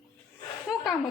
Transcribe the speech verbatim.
શું કામ